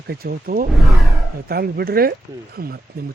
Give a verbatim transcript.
ಕೈ ಚೋತು ತಾಂದು ಬಿಡ್ರೆ ಮತ್ತೆ ನಿಮ್ಮ